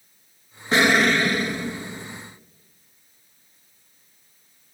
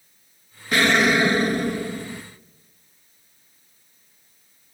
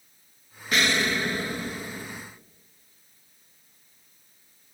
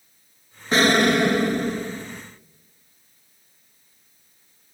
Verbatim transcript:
(no speech)